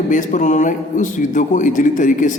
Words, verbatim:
base पर उन्होंने उस युद्ध को इजीली तरीके से